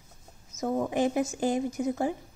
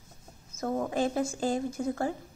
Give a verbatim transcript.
So a plus a which is equal